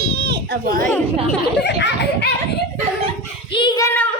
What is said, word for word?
ಈಗ ನಮ್ಮ